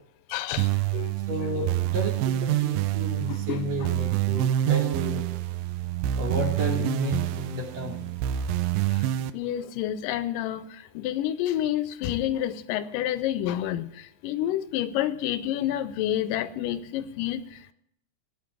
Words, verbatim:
So currently you are thinking the same way when you value uh, what value meant in the term. Yes, yes, and uh, dignity means feeling respected as a human. It means people treat you in a way that makes you feel